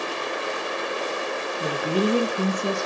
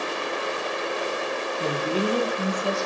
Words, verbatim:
The Bulgarian princess